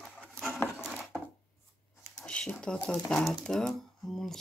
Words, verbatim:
Și totodată mulțumesc